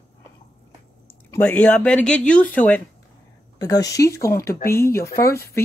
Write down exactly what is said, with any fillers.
But y'all better get used to it, because she's going to be your first